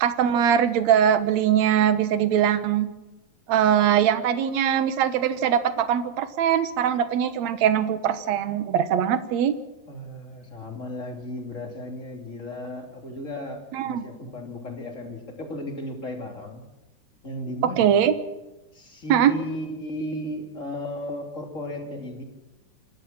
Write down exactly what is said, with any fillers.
customer juga belinya bisa dibilang uh, yang tadinya misal kita bisa dapat delapan puluh persen, sekarang dapatnya cuma kayak enam puluh persen. Berasa banget sih. Uh, sama lagi berasanya, gila. Aku juga hmm. masih bukan bukan di F and B, tapi aku lebih ke nyuplai barang yang di Oke. Okay. Si huh? uh, corporate-nya ini